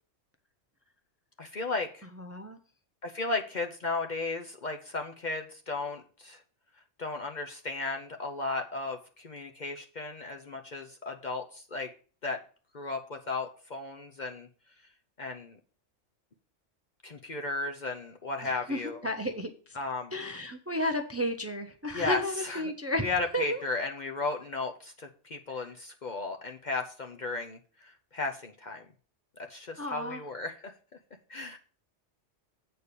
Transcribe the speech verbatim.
I feel like Uh-huh. I feel like kids nowadays, like, some kids don't don't understand a lot of communication as much as adults, like, that grew up without phones and and computers and what have you. Right. Um We had a pager. I had a Yes. pager. We had a pager, and we wrote notes to people in school and passed them during passing time. That's just how we Aw. were.